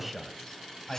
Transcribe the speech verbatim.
shows